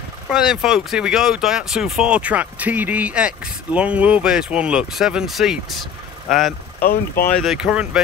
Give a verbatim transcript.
Right then folks, here we go, Daihatsu four track T D X, long wheelbase one look, seven seats, um, owned by the current